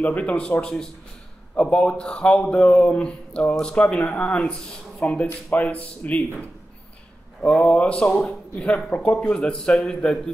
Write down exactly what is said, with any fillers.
The written sources about how the uh, Sclavina ants from that spice lived. Uh, so we have Procopius that says that